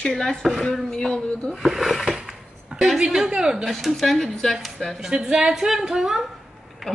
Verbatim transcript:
şeyler söylüyorum, iyi oluyordu. Bir video gördüm. Aşkım sen de düzelt istersen. İşte düzeltiyorum, tamam.